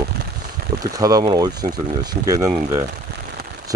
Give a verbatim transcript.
어떻게 하다 보면 오십센티미터를 신게 됐는데